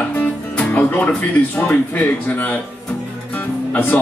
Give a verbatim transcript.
I was going to feed these swimming pigs, and I, I saw